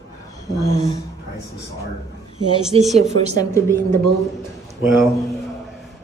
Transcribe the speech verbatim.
Wow. Priceless art. Yeah, is this your first time to be in the boat? Well,